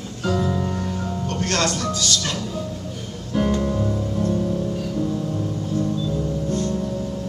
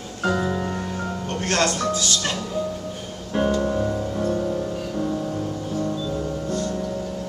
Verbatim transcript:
Hope you guys like this story.